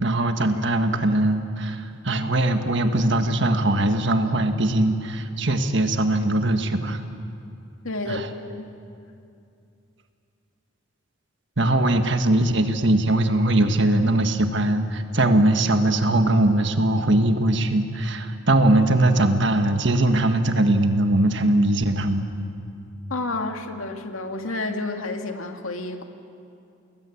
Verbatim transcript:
然后长大了可能，哎，我也我也不知道这算好还是算坏，毕竟确实也少了很多乐趣吧。对的。然后我也开始理解，就是以前为什么会有些人那么喜欢在我们小的时候跟我们说回忆过去，当我们真的长大了，接近他们这个年龄了，我们才能理解他们。啊，是的，是的，我现在就很喜欢回忆